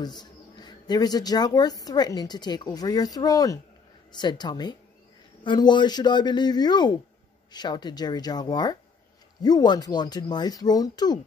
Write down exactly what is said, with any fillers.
There is a jaguar threatening to take over your throne, said Tommy. And why should I believe you? Shouted Jerry Jaguar. You once wanted my throne too.